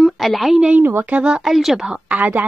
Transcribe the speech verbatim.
العينين وكذا الجبهة. عاد